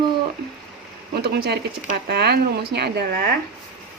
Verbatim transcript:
Untuk mencari kecepatan, rumusnya adalah